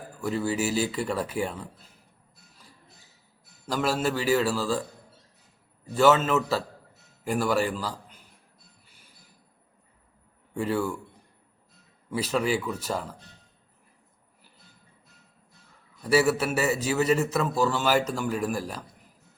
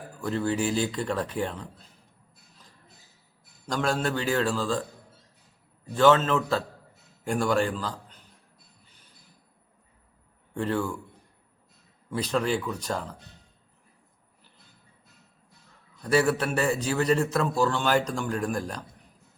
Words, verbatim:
ഒരു വീഡിയോയിലേക്ക് കടക്കുകയാണ്. നമ്മളിന്ന് വീഡിയോ ഇടുന്നത് ജോൺ ന്യൂട്ടൺ എന്ന് പറയുന്ന ഒരു മിഷണറിയെക്കുറിച്ചാണ്. അദ്ദേഹത്തിൻ്റെ ജീവചരിത്രം പൂർണ്ണമായിട്ട് നമ്മൾ ഇടുന്നില്ല.